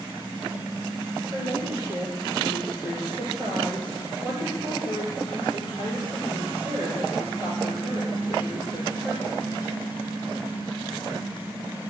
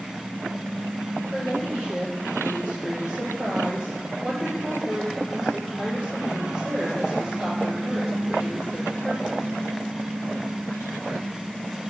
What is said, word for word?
Relationship is the surprise. What the cover is the hardest to consider as a proper word to use the purpose.